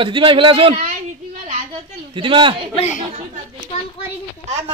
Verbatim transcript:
দিদিমা ফেলে আসুন দিদিমা